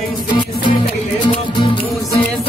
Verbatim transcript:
(no speech)